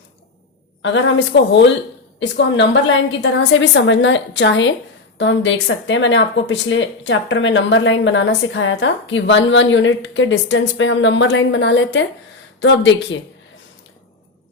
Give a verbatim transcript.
अगर हम इसको होल इसको हम नंबर लाइन की तरह से भी समझना चाहें तो हम देख सकते हैं, मैंने आपको पिछले चैप्टर में नंबर लाइन बनाना सिखाया था कि वन वन यूनिट के डिस्टेंस पे हम नंबर लाइन बना लेते हैं। तो अब देखिए